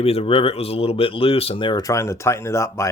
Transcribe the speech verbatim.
maybe the rivet was a little bit loose and they were trying to tighten it up by